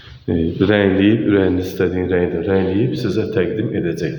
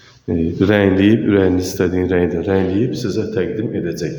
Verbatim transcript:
e, rəngləyib, ürəyiniz istədiyin rəngdə rəngləyib sizə təqdim edəcək.